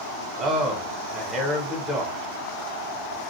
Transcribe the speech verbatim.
Oh, the hair of the dog.